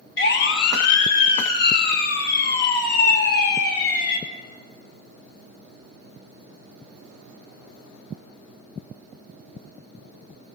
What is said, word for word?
(no speech)